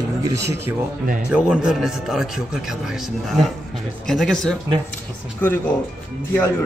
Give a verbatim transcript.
유기를 시키고 네. 요거는 드러내서 따라 키우고 그렇게 하도록 하겠습니다. 네, 알겠습니다. 괜찮겠어요? 네, 좋습니다. 그리고 티알유를